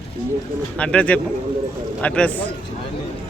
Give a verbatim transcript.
Address చెప్పు. Address